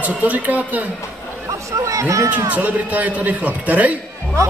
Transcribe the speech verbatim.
Co to říkáte? Největší celebrita je tady chlap. Který?